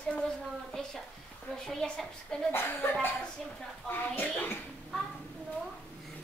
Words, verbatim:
Sempre és la mateixa, però això ja saps que no et durarà per sempre, oi? Ah, no?